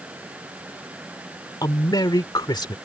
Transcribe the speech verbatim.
A Merry Christmas.